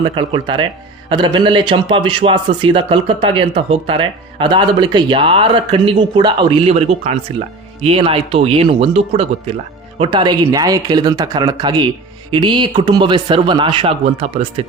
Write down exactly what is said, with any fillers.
ಕಳ್ಕೊಳ್ತಾರೆ. ಅದರ ಬೆನ್ನಲ್ಲೇ ಚಂಪಾ ವಿಶ್ವಾಸ್ ಸೀದಾ ಕಲ್ಕತ್ತಾಗೆ ಅಂತ ಹೋಗ್ತಾರೆ. ಅದಾದ ಬಳಿಕ ಯಾರ ಕಣ್ಣಿಗೂ ಕೂಡ ಅವ್ರು ಇಲ್ಲಿವರೆಗೂ ಕಾಣಿಸಿಲ್ಲ. ಏನಾಯ್ತೋ ಏನು ಒಂದೂ ಕೂಡ ಗೊತ್ತಿಲ್ಲ. ಒಟ್ಟಾರೆಯಾಗಿ ನ್ಯಾಯ ಕೇಳಿದಂಥ ಕಾರಣಕ್ಕಾಗಿ ಇಡೀ ಕುಟುಂಬವೇ ಸರ್ವನಾಶ ಆಗುವಂಥ ಪರಿಸ್ಥಿತಿ.